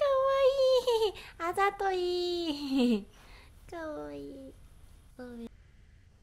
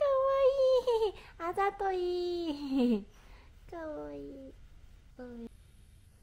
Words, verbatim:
かわいい。あざとい。かわいい。